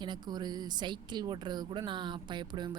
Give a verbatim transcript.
எனக்கு ஒரு சைக்கிள் ஓட்டுறது கூட நான் பயப்படுவேன்.